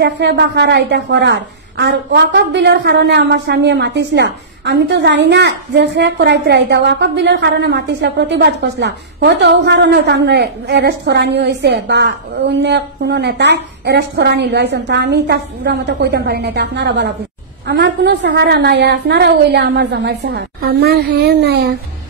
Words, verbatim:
দেখে বা খারা এটা করার আর ওয়াকফ বিলের কারণে আমার স্বামীয়ে মাতিসলা আমি তো জানি না যে সে করাইতে রাইতা ওয়াকফ বিলের কারণে মাতিসলা প্রতিবাদ করছিলা হয়তো ও কারণে তাহলে অ্যারেস্ট করানি হয়েছে বা অন্য কোনো নেতায় অ্যারেস্ট করানি লইছেন তা আমি তার পুরা মতো কইতে পারি না এটা আপনারা বলা আমার কোনো সাহারা নাই আপনারা ওইলা আমার জামাই সাহারা আমার হ্যাঁ নাই